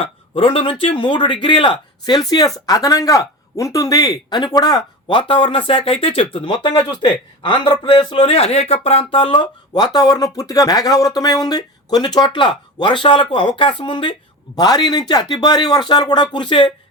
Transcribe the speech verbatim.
రెండు నుంచి మూడు డిగ్రీల సెల్సియస్ అదనంగా ఉంటుంది అని కూడా వాతావరణ శాఖ అయితే చెప్తుంది. మొత్తంగా చూస్తే ఆంధ్రప్రదేశ్లోని అనేక ప్రాంతాల్లో వాతావరణం పూర్తిగా మేఘావృతమై ఉంది. కొన్ని చోట్ల వర్షాలకు అవకాశం ఉంది. భారీ నుంచి అతి భారీ వర్షాలు కూడా కురిసే